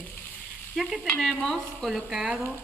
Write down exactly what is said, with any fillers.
Ya que tenemos colocado